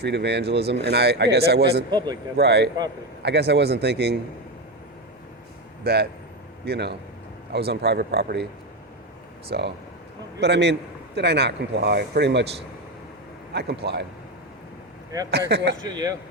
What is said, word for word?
street evangelism, and I, I yeah, guess that, I wasn't that's public. That's right. Public I guess I wasn't thinking that, you know, I was on private property. So, oh, but I mean, did I not comply? Pretty much, I complied. Yeah, type question, yeah.